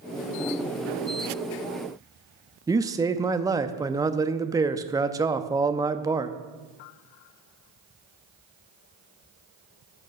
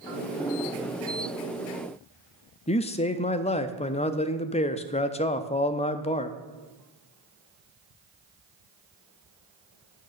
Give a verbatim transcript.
You saved my life by not letting the bear scratch off all my bark.